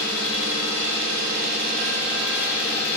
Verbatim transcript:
(no speech)